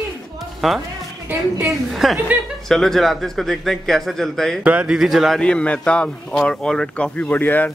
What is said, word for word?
हाँ Tim Tim. चलो जलाते इसको, देखते हैं कैसा चलता है। तो यार दीदी जला रही है मेहताब और ऑलरेडी काफी बढ़िया यार।